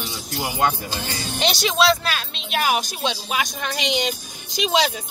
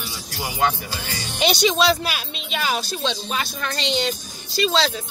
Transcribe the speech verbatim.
She wasn't washing her hands. And she was not me, y'all. She wasn't washing her hands. She wasn't